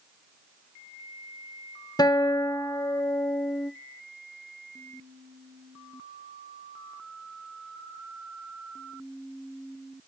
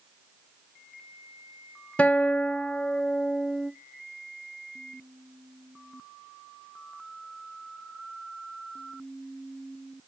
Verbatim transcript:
(no speech)